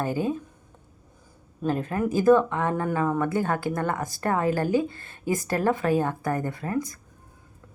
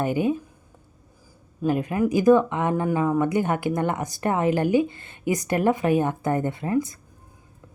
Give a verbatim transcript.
ಇರಿ ನೋಡಿ ಫ್ರೆಂಡ್, ಇದು ನನ್ನ ಮೊದಲಿಗೆ ಹಾಕಿದ್ನಲ್ಲ ಅಷ್ಟೇ ಆಯಿಲಲ್ಲಿ ಇಷ್ಟೆಲ್ಲ ಫ್ರೈ ಆಗ್ತಾಯಿದೆ ಫ್ರೆಂಡ್ಸ್.